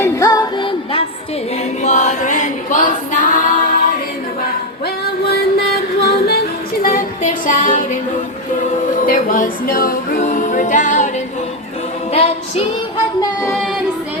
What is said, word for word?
Love and lasted in water and it was not in the ground. Well, when that woman, she left there shouting, there was no room for doubting that she had medicine.